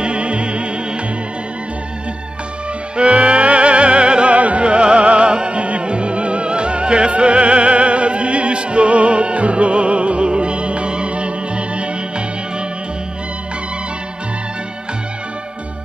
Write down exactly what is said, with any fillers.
Και φεύγεις το πρωί.